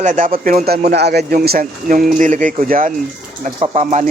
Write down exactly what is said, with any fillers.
Dapat pinuntahan mo na agad yung, yung nilagay ko dyan. Nagpapamani